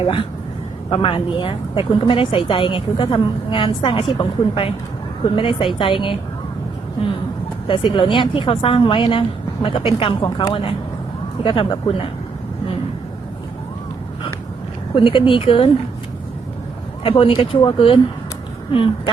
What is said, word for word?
วะประมาณนี้แต่คุณก็ไม่ได้ใส่ใจไงคุณก็ทำงานสร้างอาชีพของคุณไปคุณไม่ได้ใส่ใจไงอืมแต่สิ่งเหล่านี้ที่เขาสร้างไว้นะมันก็เป็นกรรมของเขาอะนะที่เขาทำกับคุณอะอืมคุณนี่ก็ดีเกินไอ้พวกนี้ก็ชั่วเกินอืม